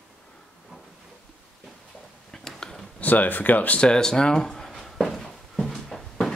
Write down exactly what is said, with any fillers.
So if we go upstairs now,